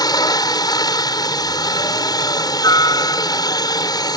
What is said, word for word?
(no speech)